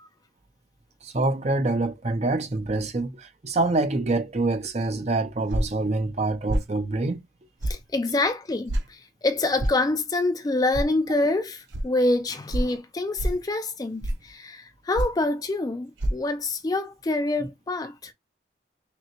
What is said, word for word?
Software development, that's impressive. It sounds like you get to access that problem solving part of your brain. Exactly. It's a constant learning curve which keep things interesting. How about you? What's your career path?